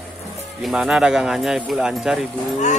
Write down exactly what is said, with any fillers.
Gimana dagangannya Ibu? Lancar Ibu?